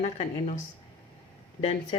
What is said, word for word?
kan Enos. Dan saya